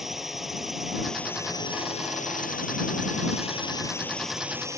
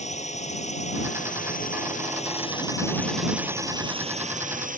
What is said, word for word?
(no speech)